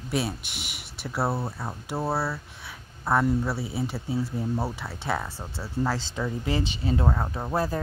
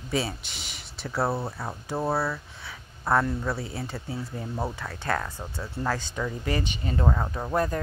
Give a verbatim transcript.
bench to go outdoor. I'm really into things being multitask, so it's a nice sturdy bench, indoor, outdoor weather.